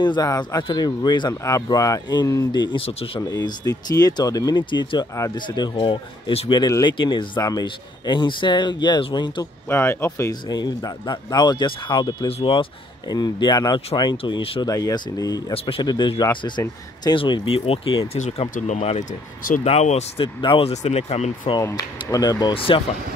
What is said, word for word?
Things that has actually raised an eyebrow in the institution is the theater, the mini theater at the City Hall is really leaking its damage. And he said, yes, when he took uh, office, and that, that, that was just how the place was. And they are now trying to ensure that, yes, in the, especially this dry season, things will be okay and things will come to normality. So that was, that was the statement coming from Honorable Siafa.